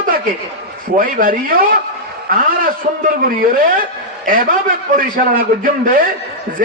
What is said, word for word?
থাকে ওই বাড়িও আর সুন্দর করিয়ে এভাবে পরিচালনা করছেন